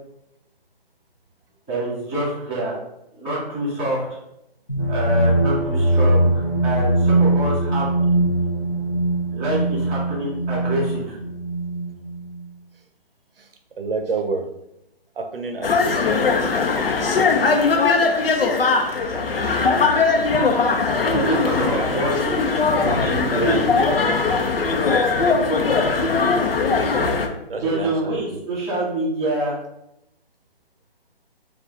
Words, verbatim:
that is just there, not too soft, uh, not too strong. And some of us have life is happening aggressive. I like that word. Happening aggressive. Ai thì nó biết là cái của pha. Pha biết là cái của pha. There's a way social media